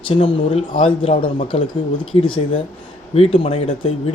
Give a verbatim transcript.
சின்னமனூரில் ஆதிதிராவிடர் மக்களுக்கு ஒதுக்கீடு செய்த வீட்டு மனை இடத்தை